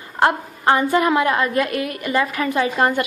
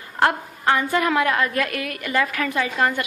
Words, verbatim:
अब आंसर हमारा आ गया ए, लेफ्ट हैंड साइड का आंसर